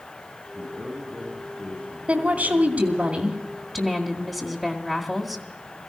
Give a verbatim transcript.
Then what shall we do, Bunny? Demanded Missus Van Raffles.